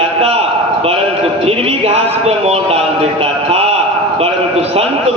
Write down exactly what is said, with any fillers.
परंतु फिर भी घास पे मोर डाल देता था, परंतु संत